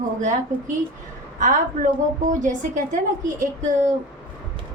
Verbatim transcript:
हो गया, क्योंकि आप लोगों को जैसे कहते हैं ना कि एक